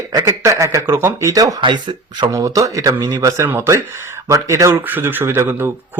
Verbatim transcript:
এক একটা এক এক রকম। এটাও হাই সম্ভবত, এটা মিনি বাসের মতোই, বাট এটাও সুযোগ সুবিধা কিন্তু